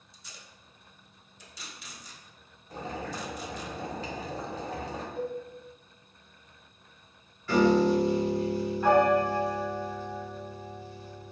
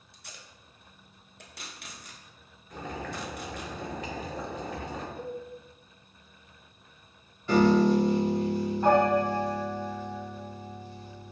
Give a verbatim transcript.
(no speech)